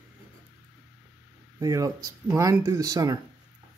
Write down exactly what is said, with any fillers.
You get a line through the center.